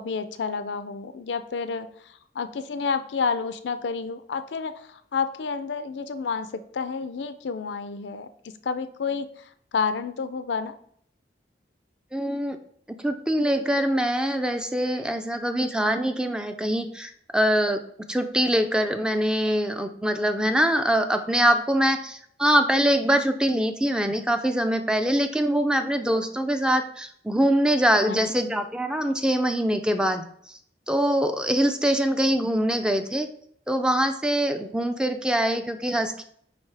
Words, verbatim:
भी अच्छा लगा हो या फिर अ, किसी ने आपकी आलोचना करी हो, आखिर आपके अंदर ये जो मानसिकता है ये क्यों आई है? इसका भी कोई कारण तो होगा ना? उम, छुट्टी लेकर मैं वैसे ऐसा कभी था नहीं कि मैं कहीं अ, छुट्टी लेकर मैंने अ, मतलब है ना अ, अपने आप को मैं हाँ, पहले एक बार छुट्टी ली थी मैंने काफ़ी समय पहले, लेकिन वो मैं अपने दोस्तों के साथ घूमने जा जैसे जाते हैं ना हम छह महीने के बाद, तो हिल स्टेशन कहीं घूमने गए थे, तो वहाँ से घूम फिर के आए क्योंकि हँस